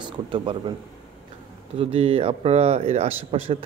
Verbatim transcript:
করতে পারবেন। তো যদি আপনারা এর আশেপাশে